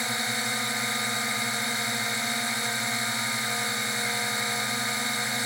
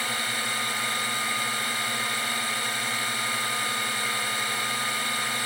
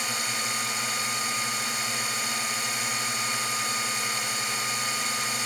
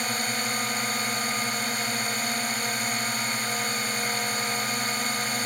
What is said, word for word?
(no speech)